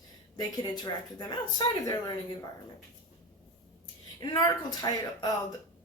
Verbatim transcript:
they can interact with them outside of their learning environment. In an article titled